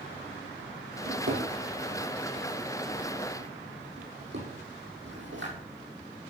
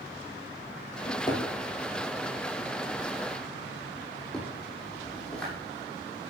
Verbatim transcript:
(no speech)